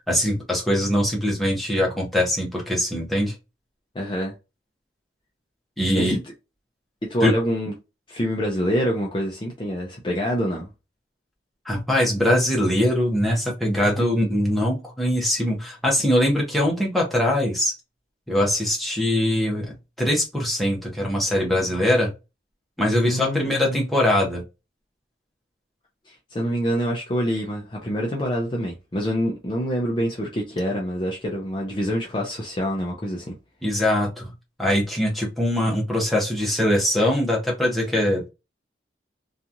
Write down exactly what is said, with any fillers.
Assim, as coisas não simplesmente acontecem porque sim, entende? Aham. E, E tu- e tu olha per- algum filme brasileiro, alguma coisa assim que tenha essa pegada ou não? rapaz, brasileiro nessa pegada eu não conheci. mu- Assim, eu lembro que há um tempo atrás eu assisti três por cento, que era uma série brasileira, mas eu vi só a primeira Hum, temporada. se eu não me engano, eu acho que eu olhei uma- a primeira temporada também. Mas eu n- não lembro bem sobre o que que era, mas acho que era uma divisão de classe social, né? Uma coisa assim. Exato. Aí tinha tipo uma- um processo de seleção, dá até pra dizer que é